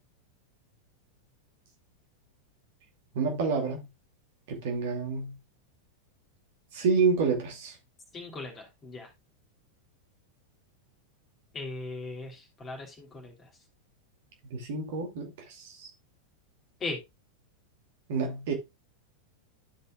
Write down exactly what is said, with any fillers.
Una palabra que tengan cinco letras. Cinco letras, ya. Eh, palabra de cinco letras. De cinco letras. E. Una E.